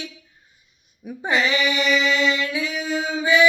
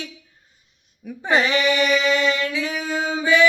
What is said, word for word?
ਭੈਣ